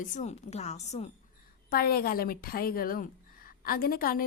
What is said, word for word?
ഗ്ലാസും പഴയകാല മിഠായികളും അങ്ങനെ കണ്ണിൽ